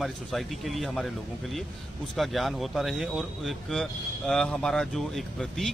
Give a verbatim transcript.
हमारी सोसाइटी के लिए, हमारे लोगों के लिए उसका ज्ञान होता रहे और एक आ, हमारा जो एक प्रतीक